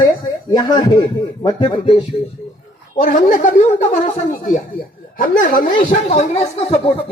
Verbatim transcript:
यहाँ है मध्य प्रदेश में, और हमने कभी उनका भरोसा नहीं किया। हमने हमेशा कांग्रेस को सपोर्ट किया।